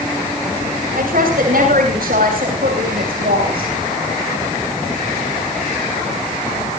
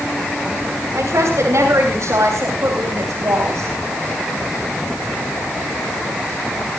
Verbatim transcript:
I trust that Natalie shall set foot within its walls.